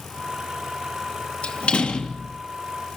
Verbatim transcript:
(no speech)